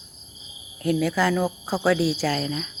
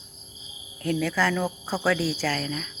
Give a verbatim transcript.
เห็นไหมคะนกเขาก็ดีใจนะ